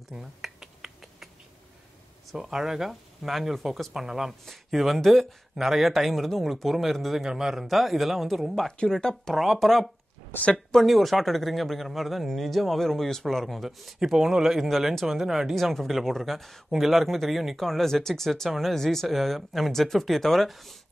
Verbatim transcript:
So அழகாக manual focus பண்ணலாம். இது வந்து நிறைய டைம் இருந்து உங்களுக்கு பொறுமை இருந்ததுங்கிற மாதிரி இருந்தால் இதெல்லாம் வந்து ரொம்ப அக்யூரேட்டாக ப்ராப்பராக செட் பண்ணி ஒரு ஷாட் எடுக்கிறீங்க அப்படிங்கிற மாதிரி தான் நிஜமாகவே ரொம்ப யூஸ்ஃபுல்லாக இருக்கும். அது இப்போ ஒன்றும் இல்லை, இந்த லென்ஸ் வந்து நான் டி செவன் ஃபிஃப்டியில் போட்டிருக்கேன். உங்கள் எல்லாருக்குமே தெரியும் நிக்கானில் jet six jet seven G ஐ மீன் ஜெட் ஃபிஃப்டியை தவிர